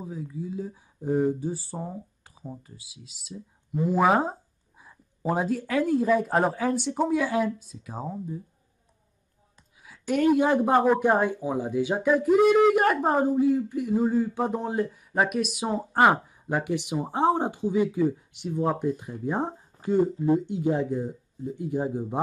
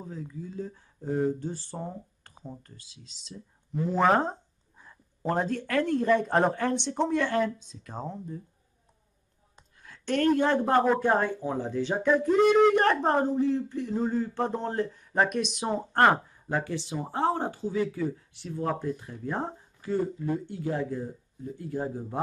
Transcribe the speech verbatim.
virgule deux cent trente-six moins, on a dit ny. Alors n, c'est combien n? C'est quarante-deux. Et y bar au carré, on l'a déjà calculé, le y bar, nous lui pas dans le, la question un. La question un, on a trouvé que, si vous vous rappelez très bien, que le y, le y bar,